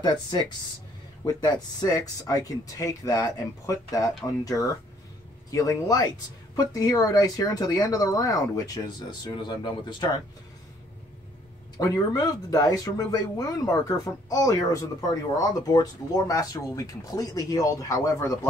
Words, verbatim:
That six. With that six, I can take that and put that under Healing Light. Put the hero dice here until the end of the round, which is as soon as I'm done with this turn. When you remove the dice, remove a wound marker from all heroes in the party who are on the board, so the Lore Master will be completely healed. However, the